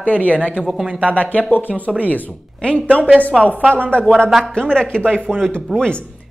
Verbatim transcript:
bateria, né, que eu vou comentar daqui a pouquinho sobre isso. Então, pessoal, falando agora da câmera aqui do iPhone oito Plus,